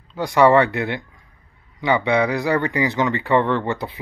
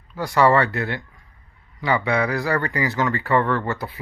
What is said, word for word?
That's how I did it. Not bad. Everything's going to be covered with the